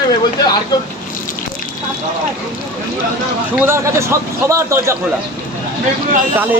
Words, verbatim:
সুমদার কাছে সব সবার দরজা খোলা। তাহলে